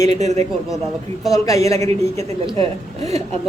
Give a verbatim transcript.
കയ്യിലിട്ട് കയ്യിലൊക്കെ ഇടിക്കത്തില്ലല്ലേ.